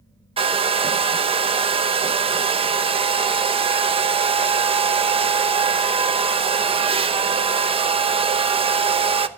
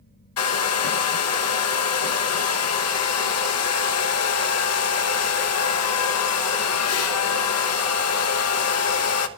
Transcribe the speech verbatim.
(no speech)